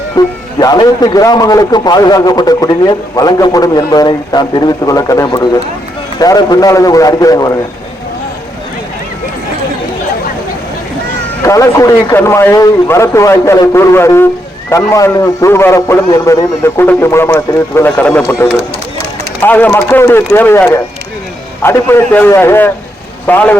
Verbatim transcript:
அனைத்து கிராமங்களுக்கு பாதுகாக்கப்பட்ட குடிநீர் வழங்கப்படும் என்பதனை நான் தெரிவித்துக் கொள்ள கடமைப்பட்டிருக்கேன். யாரும் பின்னால அடிக்கிறாங்க பாருங்க. களக்குடி கண்மாயை வரத்து வாய்க்காலை தூர்வாரி கண்மாயில் தூர்வாரப்படும் என்பதையும் இந்த கூட்டத்தின் மூலமாக தெரிவித்துக் கொள்ள கடமைப்பட்டிருக்கிறது. ஆக மக்களுடைய தேவையாக அடிப்படை தேவையாக சாலை